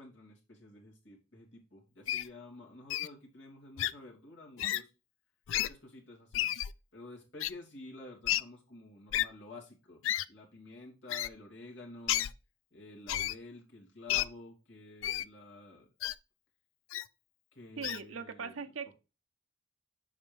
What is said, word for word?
encuentran especies de ese, de ese tipo. Ya sería, nosotros aquí tenemos mucha verdura, muchos, muchas cositas así. Pero de especies sí, la verdad, estamos como normal, lo básico. La pimienta, el orégano, el laurel, que el clavo, que la... Que... Sí, lo que pasa es que